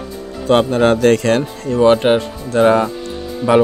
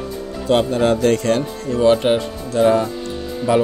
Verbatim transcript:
তো আপনারা দেখেন এই ওয়াটার যারা ভালো